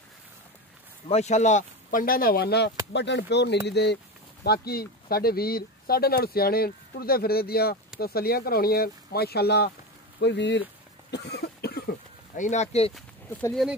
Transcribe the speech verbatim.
माशाअल्लाह पंडा दा वाना बटन प्योर नीली दे। बाकी साडे वीर साडे नाल सियाणे टुरदे फिरदे दियां तसलियां कराउणियां माशाअल्लाह। कोई वीर अहीं ना के तसलियां नहीं